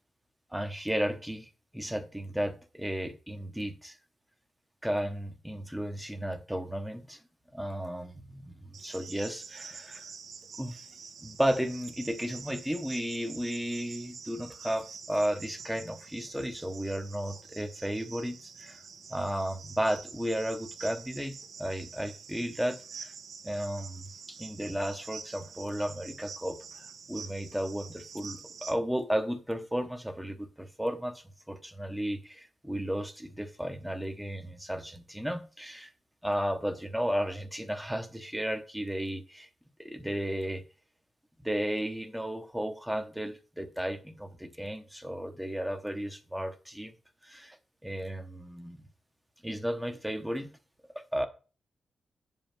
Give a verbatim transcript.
And hierarchy is a thing that uh, indeed can influence in a tournament. Um, so yes, but in, in the case of my team, we we do not have uh, this kind of history, so we are not a favorite. Um, but we are a good candidate. I, I feel that um, in the last, for example, America Cup, we made a wonderful, a, wo- a good performance, a really good performance. Unfortunately, we lost in the final against Argentina. Uh, but you know, Argentina has the hierarchy. They, they, they know how handle the timing of the game, so they are a very smart team. Um, it's not my favorite. Uh,